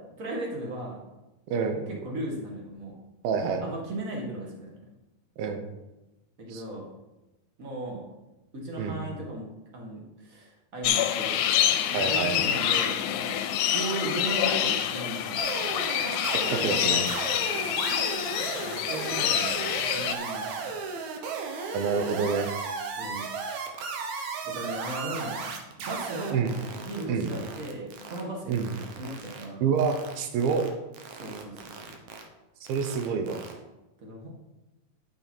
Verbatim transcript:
プライベートでは、うん、結構ルーズなのよ、もう。はいはい。あんま決めないでくるのが好きなのよ。うん。だけど、もう、うちのうん。範囲とかも、あの、相まって、はいはい。で、病院、病院あるのよ、部屋の中に。せっかくですね。そうすると、その、あ、なるほどね。そう、だから、あの、バスをうん。家に使っうん。て、そのバスでうん。泊まっちゃうから、うわ、すごっ。そうそうそうそう。それすごいわ。だからほん